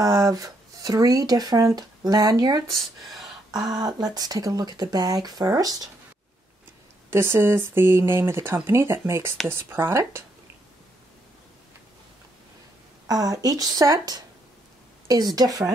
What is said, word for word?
of three different lanyards. Uh, let's take a look at the bag first. This is the name of the company that makes this product. Uh, each set is different.